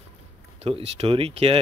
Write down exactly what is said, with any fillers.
तो स्टोरी क्या है